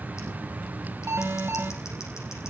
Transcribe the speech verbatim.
(no speech)